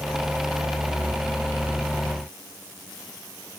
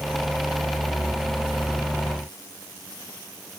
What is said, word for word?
(no speech)